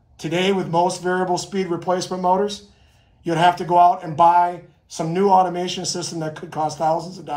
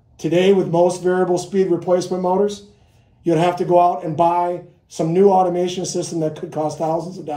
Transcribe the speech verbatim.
Today, with most variable speed replacement motors, you'd have to go out and buy some new automation system that could cost thousands of dollars.